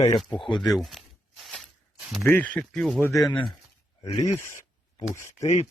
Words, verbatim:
Я походив більше півгодини, ліс пустий